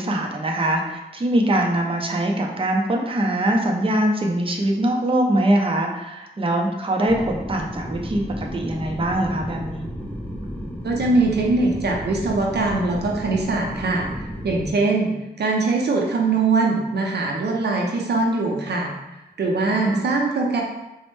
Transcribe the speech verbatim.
ศาสตร์นะคะที่มีการนำมาใช้กับการค้นหาสัญญาณสิ่งมีชีวิตนอกโลกไหมอะคะแล้วเขาได้ผลต่างจากวิธีปกติยังไงบ้างล่ะคะแบบนี้ก็จะมีเทคนิคจากวิศวกรรมแล้วก็คณิตศาสตร์ค่ะอย่างเช่นการใช้สูตรคำนวณมาหาลวดลายที่ซ่อนอยู่ค่ะหรือว่าสร้างโปรแกรม